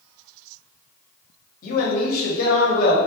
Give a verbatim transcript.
You and me should get on well.